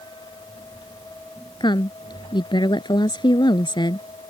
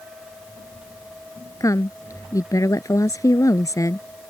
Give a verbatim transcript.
Come, you'd better let philosophy alone, he said.